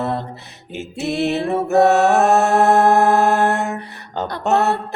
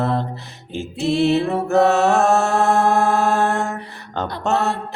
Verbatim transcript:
itinugan ang pag